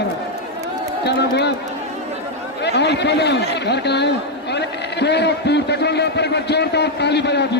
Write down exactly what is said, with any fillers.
चलो बोला और चलो घर का है जोर जोरदार ताली बजा दी।